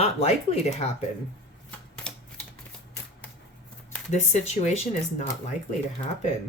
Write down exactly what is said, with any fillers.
not likely to happen. This situation is not likely to happen.